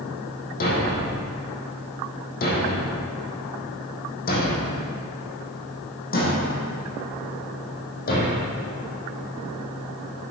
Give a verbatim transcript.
(no speech)